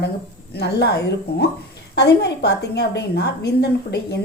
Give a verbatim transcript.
மடங்கு நல்லா இருக்கும். அதே மாதிரி பார்த்தீங்க அப்படின்னா விந்தணுக்களுடைய